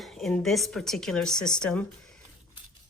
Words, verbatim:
In this particular system,